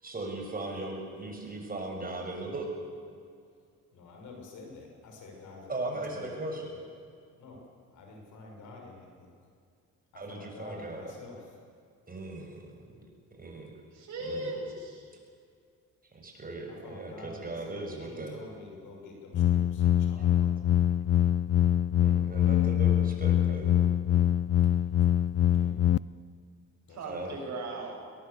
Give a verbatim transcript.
So you found your you you found God in the book. No, I never said that. I said God. Oh, I'm asking that question. No, I didn't find God in that book. How did you find God? Myself. Mm. Mm. That's great. Yeah, because God is with them. And let the devil stay. Trying to figure out